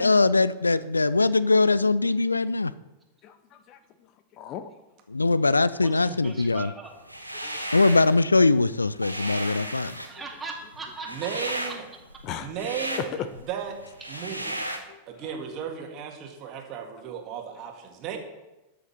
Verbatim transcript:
Uh, that, that, that weather girl that's on T V right now. Oh. Don't worry about it. I seen, I seen it together. Don't worry about it. I'm going to show you what's so special about what I find. Name, name that movie. Again, reserve your answers for after I reveal all the options. Name.